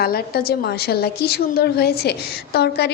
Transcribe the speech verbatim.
কালারটা যে মাশাআল্লাহ কি সুন্দর হয়েছে। তরকারি